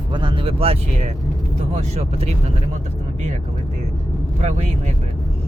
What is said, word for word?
вона не виплачує того, що потрібно на ремонт автомобіля, коли ти правий, ну якби